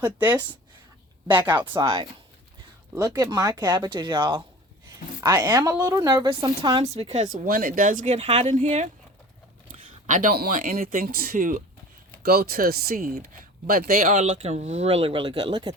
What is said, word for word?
put this back outside. Look at my cabbages, y'all. I am a little nervous sometimes because when it does get hot in here, I don't want anything to go to seed. But they are looking really, really good. Look at